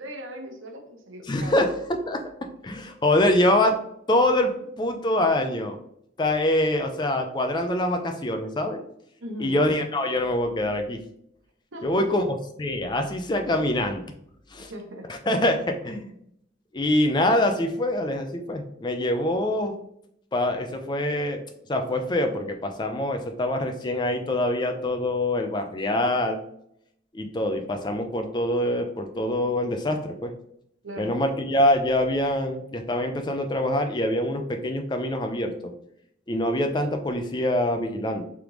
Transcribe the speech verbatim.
Veramente sola te salió caro. Joder, llevaba todo el puto año, ca- eh, o sea, cuadrando las vacaciones, ¿sabes? Y yo Ujú. dije, no, yo no me voy a quedar aquí. Yo voy como sea, así sea caminando. Y nada, así fue, Alex, así fue. Me llevó, pa- eso fue, o sea, fue feo porque pasamos, eso estaba recién ahí todavía todo el barrial y todo, y pasamos por todo, por todo el desastre, pues. Menos Claro. mal que ya, ya habían, ya estaban empezando a trabajar y había unos pequeños caminos abiertos y no había tanta policía vigilando.